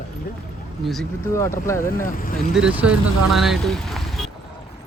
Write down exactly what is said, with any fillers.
Music with water play അതന്നെ എന്ത് രസമായിരുന്നു കാണാനായിട്ട്.